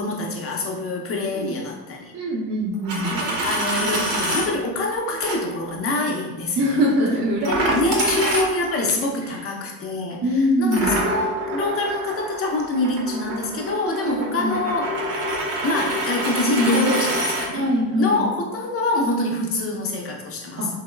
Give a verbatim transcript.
供たちが遊ぶプレーエリアだったり、うんうんうん、あの本当にお金をかけるところがないんですよ。年収もやっぱりすごく高くて、なのでそのローカルの方たちは本当にリッチなんですけど、でも他の、まあ、外国人労働者ですかね、のほとんどはもう本当に普通の生活をしてます。